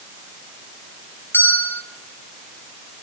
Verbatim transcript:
(no speech)